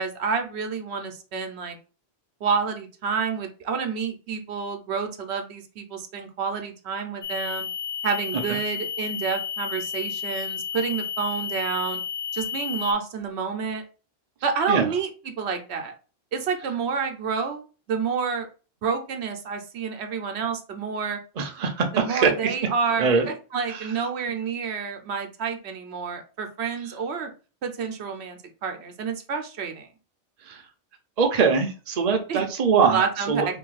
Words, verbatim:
'Cause I really wanna spend, like, quality time with I wanna meet people, grow to love these people, spend quality time with them, having Okay. good in-depth conversations, putting the phone down, just being lost in the moment. But I don't Yeah. meet people like that. It's like the more I grow, the more brokenness I see in everyone else, the more the more they Okay. are, Alright. like, nowhere near my type anymore for friends or potential romantic partners, and it's frustrating. Okay. So that that's a A lot. lot to So unpack